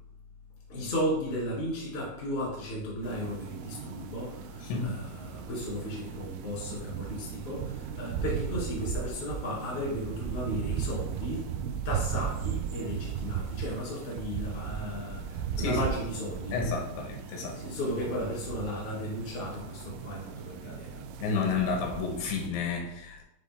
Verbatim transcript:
i soldi della vincita più altri centomila euro per il disturbo. Sì. Uh, questo lo fece con un boss camorristico, uh, perché così questa persona qua avrebbe potuto avere i soldi tassati e legittimati, cioè una sorta di uh, sì, lavaggio sì. di soldi. Esattamente, esatto. Solo che quella persona l'ha, l'ha denunciato, questo qua è andato per galera. E non è andata a buon fine.